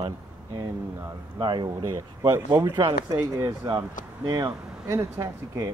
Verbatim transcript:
and uh, Larry over there. But what we're trying to say is um, now in a taxi cab,